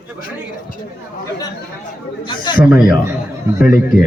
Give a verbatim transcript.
ಸಮಯ ಬೆಳಿಗ್ಗೆ